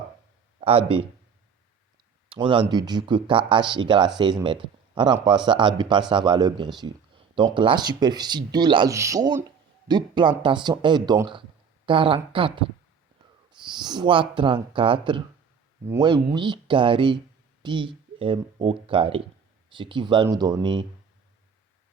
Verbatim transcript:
A B. On en déduit que K H égale à seize mètres. En remplaçant A B par sa valeur, bien sûr. Donc, la superficie de la zone de plantation est donc quarante-quatre fois trente-quatre moins huit carrés pi m au carré. Ce qui va nous donner